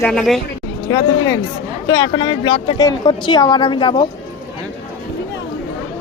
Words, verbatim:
জানাবে, ঠিক আছে ফ্রেন্ডস। তো এখন আমি ব্লগটাকে এন্ড করছি, আবার আমি যাবো